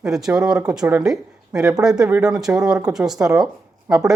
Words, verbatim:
మీరు చివరి వరకు చూడండి. మీరు ఎప్పుడైతే వీడియోను చివరి వరకు చూస్తారో అప్పుడే